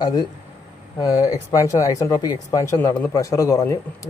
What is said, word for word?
അത് expansion isentropic expansion നടന്ന് pressure കുറഞ്ഞ്